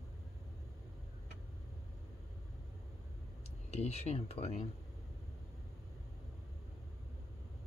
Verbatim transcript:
Geh schön, Pauline.